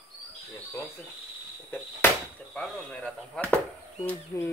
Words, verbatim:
Y entonces, este, este palo no era tan fácil. Uh-huh.